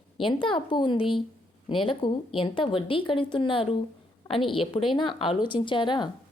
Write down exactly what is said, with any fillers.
ఎంత అప్పు ఉంది, నెలకు ఎంత వడ్డీ కడుతున్నారు అని ఎప్పుడైనా ఆలోచించారా?